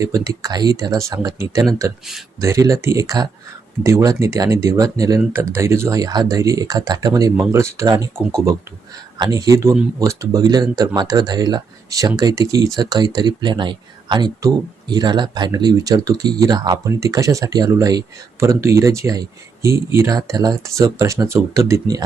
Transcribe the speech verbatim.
पण ती काही त्याला सांगत नाही. त्यानंतर धैर्यला ती एका देवळात नेते आणि देवळात नेल्यानंतर धैर्य जो आहे हा धैर्य एका ताटामध्ये मंगळसूत्र आणि कुंकू बघतो आणि हे दोन वस्तू बघितल्यानंतर मात्र धैर्यला शंका येते की हिचा काहीतरी प्लॅन आहे आणि तो इराला फायनली विचारतो की इरा आपण ते कशासाठी आलेलो आहे. परंतु इरा जी आहे ही इरा त्याला त्याचं प्रश्नाचं उत्तर देत नाही.